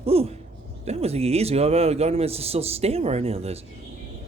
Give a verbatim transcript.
Ooh, that wasn't easy. I've got him to still stand right now. This.